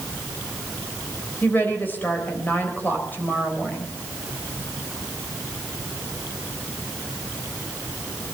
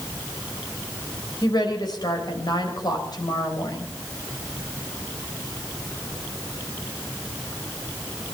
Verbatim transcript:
Be ready to start at nine o'clock tomorrow morning.